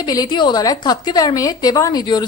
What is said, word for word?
belediye olarak katkı vermeye devam ediyoruz.